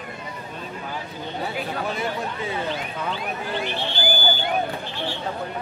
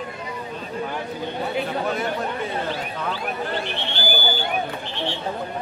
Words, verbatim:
पण ते सहा मध्ये